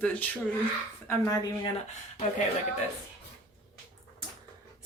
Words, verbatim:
the truth. I'm not even gonna, okay, look at this.